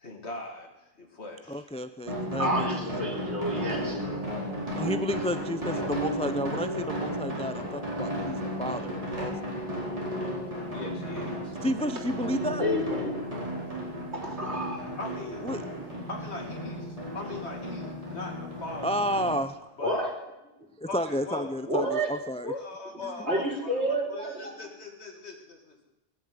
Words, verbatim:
than God in flesh. Okay, okay. I you know, yes. He believes that Jesus Christ is the Most High God. When I say the Most High God, I'm talking about He's the Father. Yes. Yes, He is. Steve Fish, do you believe that? I mean, Wait. I mean, like He's, I mean, like He's not the Father. Ah. But, what? It's all good. It's all good. It's all good. I'm sorry. Uh, uh, Are you scared? Listen, listen, listen, listen.